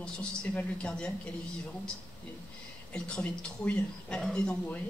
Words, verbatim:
Sur son céphale cardiaque, elle est vivante et elle crevait de trouille à l'idée d'en mourir.